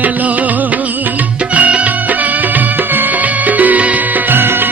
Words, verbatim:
(no speech)